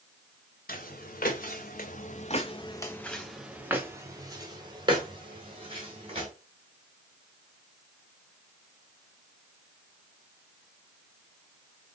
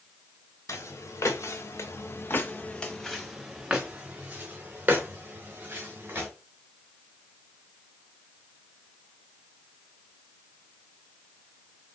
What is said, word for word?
(no speech)